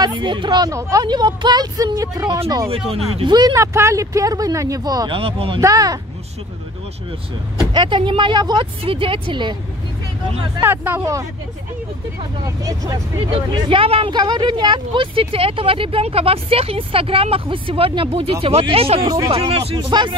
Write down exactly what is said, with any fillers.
Вас не тронул. Он его пальцем не тронул. Вы, этого не видели? Вы напали первый на него. Я напал на него? Да. Ну что тогда, это ваша версия. Это не моя, вот свидетели. Одного. Я вам говорю, не отпустите этого ребенка. Во всех инстаграмах вы сегодня будете. А вот эта группа.